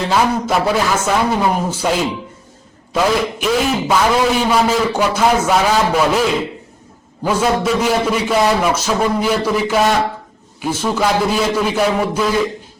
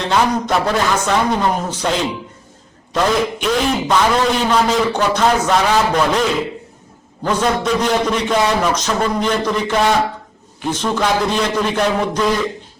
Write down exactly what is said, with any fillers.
ইমাম, তারপরে হাসান, ইমাম হুসাইন। তাই এই বারো ইমামের কথা যারা বলে, মুজাদ্দিদিয়া তরিকা, নকশবন্দিয়া তরিকা, কিছু কাদেরিয়া তরিকার মধ্যে